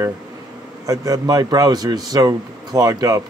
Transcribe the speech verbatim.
I, my browser is so clogged up.